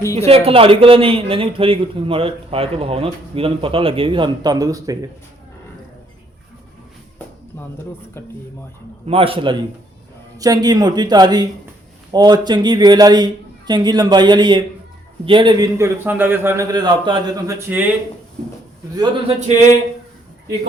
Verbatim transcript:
ਕਿਸੇ ਖਿਲਾੜੀ ਕੋਲ ਨਹੀਂ ਨਹੀਂ ਨਹੀਂ ਥੋੜੀ ਗੁੱਠੀ ਮਾੜਾ ਠਾਇ ਕੇ ਬਹਾਉ ਨਾ ਵੀਰਾਂ ਨੂੰ ਪਤਾ ਲੱਗੇ ਵੀ ਸਾਨੂੰ ਤੰਦਰੁਸਤ ਹੈ ਤੰਦਰੁਸਤ ਕੱਟੀ ਮਾਸ਼ਾਅੱਲਾ ਜੀ ਚੰਗੀ ਮੋਟੀ ਤਾਜ਼ੀ ਔਰ ਚੰਗੀ ਵੇਲ ਵਾਲੀ ਚੰਗੀ ਲੰਬਾਈ ਵਾਲੀ ਹੈ ਜਿਹੜੇ ਵੀਰ ਨੂੰ ਪਸੰਦ ਆਵੇ ਸਾਡੇ ਨਾਲ ਰਾਬਤਾ ਅੱਜ ਤਿੰਨ ਸੌ ਛੇ ਜ਼ੀਰੋ ਤਿੰਨ ਸੌ ਛੇ ਇੱਕ